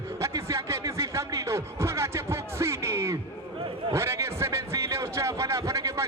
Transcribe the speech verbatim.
Atisi yake nizil tamlilo. Pagate poksini. Wanage semenzile uchava na panage